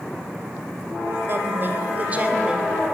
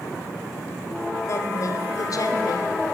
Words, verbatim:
Suddenly, the gentleman